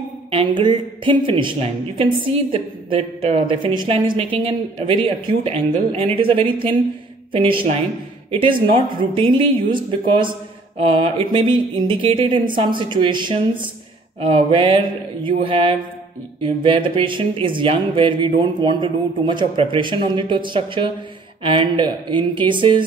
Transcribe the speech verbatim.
angled thin finish line. You can see that, that uh, the finish line is making an, a very acute angle, and it is a very thin finish line. It is not routinely used because uh, it may be indicated in some situations uh, where you have where the patient is young, where we don't want to do too much of preparation on the tooth structure, and in cases